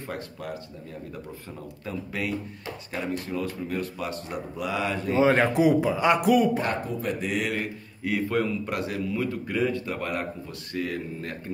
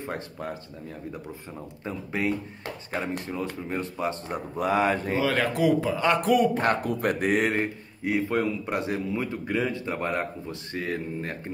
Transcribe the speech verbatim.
faz parte da minha vida profissional também. Esse cara me ensinou os primeiros passos da dublagem. Olha, a culpa, a culpa! A culpa é dele. E foi um prazer muito grande trabalhar com você aqui